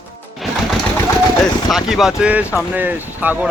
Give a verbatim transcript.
সাকিব আছে সামনে, সাগর